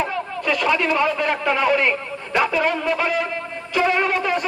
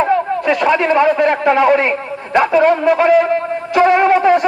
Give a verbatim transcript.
সে স্বাধীন ভারতের একটা নাগরিক। রাতের অন্ধকারে চোরের মতো